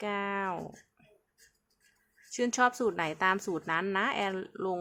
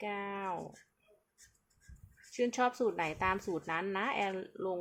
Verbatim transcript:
เก้าชื่นชอบสูตรไหนตามสูตรนั้นนะแอนลง